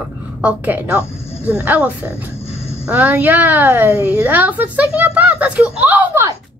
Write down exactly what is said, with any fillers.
Okay, no, there's an elephant. Uh, yay! The elephant's taking a bath. Let's go. Oh my!